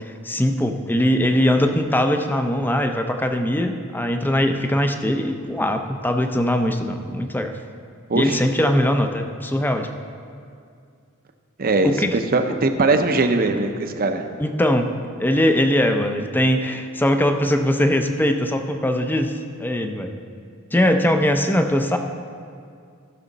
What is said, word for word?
Sim, pô. Ele, ele anda com um tablet na mão lá, ele vai pra academia, aí entra na, fica na esteira e lá, com o tabletzão na mão estudando. Muito legal. E ele Oxe. sempre tira a melhor nota, é surreal, tipo. É, O esse que, pessoal tem, parece um gênio mesmo, né, esse cara. Então, ele, ele é, mano. Ele tem. Sabe aquela pessoa que você respeita só por causa disso? É ele, velho. Tinha, tinha alguém assim na tua sala?